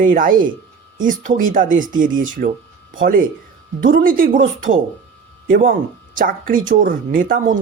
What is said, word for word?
সেই রায়ে স্থগিতাদেশ দিয়ে দিয়েছিল। ফলে দুর্নীতিগ্রস্ত এবং চাকরিচোর নেতা